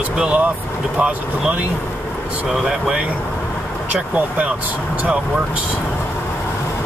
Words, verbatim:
Let's bill off, deposit the money, so that way check won't bounce. That's how it works.